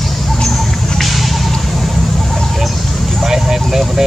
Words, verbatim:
cái bài hẹn nữa